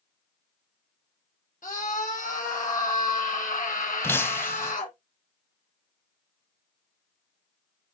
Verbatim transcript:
(no speech)